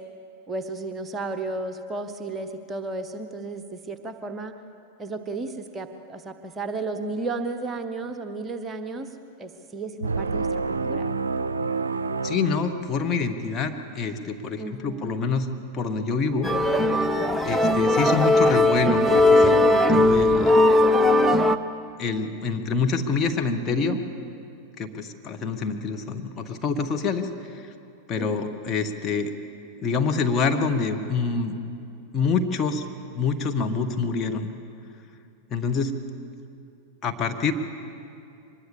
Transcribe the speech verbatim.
huesos de dinosaurios, fósiles y todo eso. Entonces, de cierta forma, es lo que dices, que a, o sea, a pesar de los millones de años o miles de años, es, sigue siendo parte de nuestra cultura. Sí, ¿no? Forma identidad. Este, por ejemplo, por lo menos por donde yo vivo, este, se hizo mucho revuelo el, el, entre muchas comillas, cementerio, que pues para hacer un cementerio son otras pautas sociales, pero este, digamos el lugar donde mm, muchos, muchos mamuts murieron. Entonces, a partir